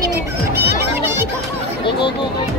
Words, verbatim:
Go, go, go, go.